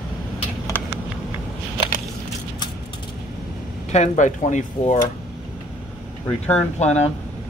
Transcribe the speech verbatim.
ten by twenty-four return plenum.